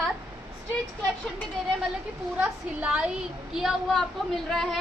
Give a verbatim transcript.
Stitch collection भी दे रहे हैं, मतलब कि पूरा सिलाई किया हुआ आपको मिल रहा है।